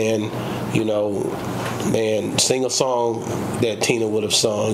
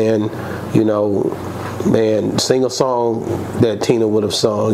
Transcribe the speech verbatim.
And, you know, man, sing a song that Tina would have sung.